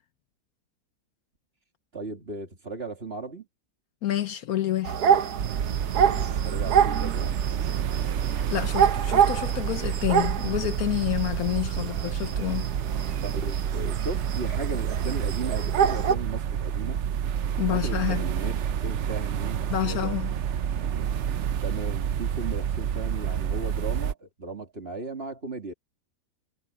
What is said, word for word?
طيب آه، تتفرجي على فيلم عربي؟ ماشي، قولي واحد. تتفرجي على فيلم الباشا؟ لا، شفته شفته شفت الجزء التاني الجزء التاني ما عجبنيش خالص، بس شفته يعني. طيب آه، شفتي حاجة من الأفلام القديمة أو بتحبي الأفلام المصري القديمة؟ فترة بعشقها، الثمانينات حسين فهمي بعشقهم. آه، تمام. في فيلم لحسين فهمي يعني هو دراما دراما اجتماعية مع كوميديا.